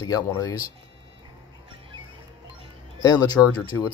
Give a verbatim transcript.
to get one of these. And the charger, too. It's